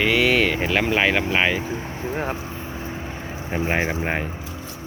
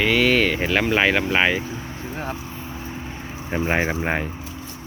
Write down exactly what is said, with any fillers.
นี่เห็นลำไรลำไรถึงแล้วครับลำไรลำไร